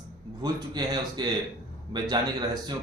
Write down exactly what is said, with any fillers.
भूल चुके हैं उसके वैज्ञानिक रहस्यों